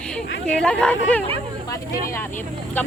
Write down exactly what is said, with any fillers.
केला खाते